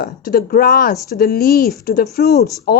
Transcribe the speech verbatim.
to the grass, to the leaf, to the fruits, all